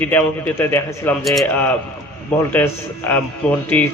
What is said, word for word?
demo ভিডিওতে দেখাচ্ছিলাম যে ভোল্টেজ ভোল্টেজ